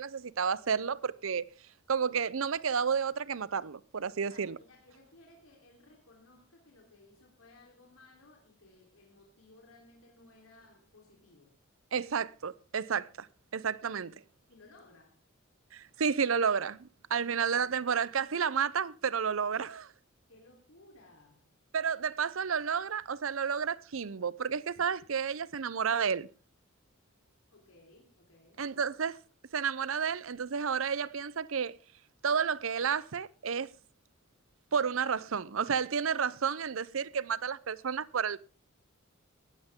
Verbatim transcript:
necesitaba hacerlo porque como que no me quedaba de otra que matarlo, por así O sea, decirlo. ella ella quiere que él reconozca que lo que hizo fue algo malo y que el motivo realmente no era positivo. Exacto, exacta, exactamente. ¿Y lo logra? Sí, sí lo logra. Al final de la temporada casi la mata, pero lo logra. ¡Qué locura! Pero de paso lo logra, o sea, lo logra chimbo, porque es que sabes que ella se enamora de él. Ok, ok. Entonces se enamora de él, entonces ahora ella piensa que todo lo que él hace es por una razón. O sea, él tiene razón en decir que mata a las personas por el